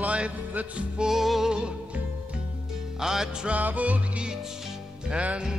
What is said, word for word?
life that's full, I traveled each and